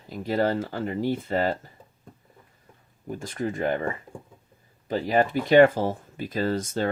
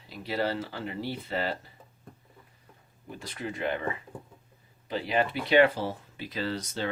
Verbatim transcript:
and get on underneath that with the screwdriver. But you have to be careful because there